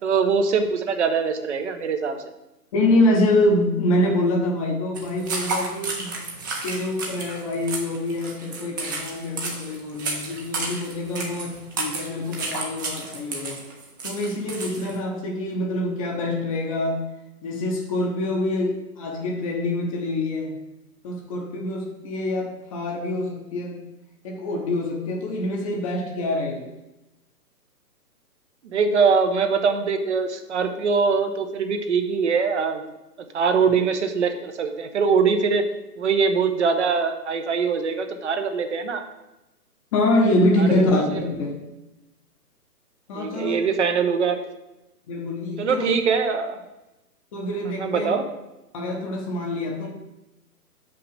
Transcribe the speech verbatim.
तो वो उससे पूछना ज़्यादा बेस्ट रहेगा मेरे हिसाब से। नहीं नहीं वैसे मैंने बोला था भाई को, भाई बोल रहा है कि ये ऊपर है भाई वो भी है फिर कोई करना है कोई बोलना बोलेगा वो ठीक है मेरे को पता है वो सही होगा। तो मैं इसलिए पूछ रहा था आपसे कि मतलब क्या बेस्ट रहेगा। जैसे स्कॉर्पियो भी आज के ट्रेंडिंग में चली हुई है, तो स्कॉर्पियो भी हो सकती है या थार भी हो सकती है, एक ऑडी हो सकती है, तो इनमें से बेस्ट क्या रहेगा? देख मैं बताऊं, देख स्कॉर्पियो तो फिर भी ठीक ही है, थार ओडी में से सिलेक्ट कर सकते हैं। फिर ओडी फिर वही है बहुत ज़्यादा हाई फाई हो जाएगा, तो थार कर लेते हैं ना। हाँ ये भी ठीक है, थार कर लेते हैं। हाँ तो ये भी फाइनल होगा। बिल्कुल चलो ठीक है, तो फिर बताओ। अगर थोड़ा सामान लिया तो